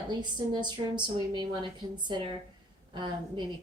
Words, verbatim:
at least in this room, so we may want to consider um, maybe